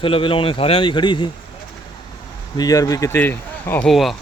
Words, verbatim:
ਲਵੇ ਲਾਉਣੇ ਸਾਰਿਆਂ ਦੀ ਖੜੀ ਸੀ ਵੀ ਯਾਰ ਵੀ ਕਿਤੇ ਆਹੋ ਆ